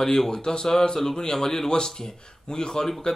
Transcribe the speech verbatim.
عملیه وای تا سر سلوکون عملیه الوسطیه مو خالی بکد